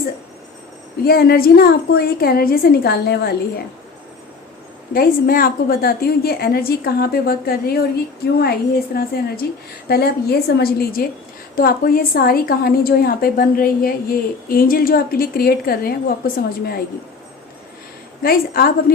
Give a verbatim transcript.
ये एनर्जी ना आपको एक एनर्जी से निकालने वाली है गाइज। मैं आपको बताती हूँ ये एनर्जी कहाँ पे वर्क कर रही है और ये क्यों आई है इस तरह से एनर्जी। पहले आप ये समझ लीजिए, तो आपको ये सारी कहानी जो यहाँ पे बन रही है, ये एंजल जो आपके लिए क्रिएट कर रहे हैं, वो आपको समझ में आएगी गाइज। आप अपनी